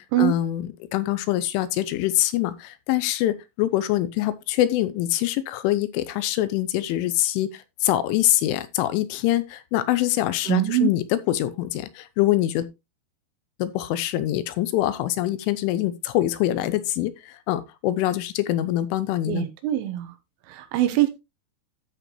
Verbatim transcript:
嗯。嗯，刚刚说的需要截止日期嘛，但是如果说你对它不确定，你其实可以给它设定截止日期早一些，早一天。那二十四小时啊，就是嗯。你的补救空间。如果你觉得不合适，你重做好像一天之内硬凑一凑也来得及。嗯，我不知道就是这个能不能帮到你也呢？对哦，哎，非